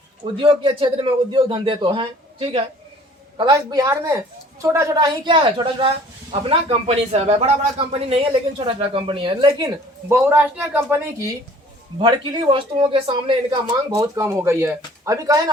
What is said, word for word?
उद्योग के क्षेत्र में उद्योग धंधे तो हैं, ठीक है। कल बिहार में छोटा छोटा ही क्या है, छोटा छोटा अपना कंपनी सब है, बड़ा बड़ा कंपनी नहीं है लेकिन छोटा छोटा कंपनी है। लेकिन बहुराष्ट्रीय कंपनी की भड़कीली वस्तुओं के सामने इनका मांग बहुत कम हो गई है। अभी कहे ना